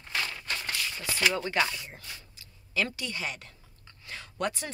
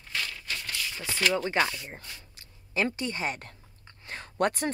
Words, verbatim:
Let's see what we got here. Empty head. What's in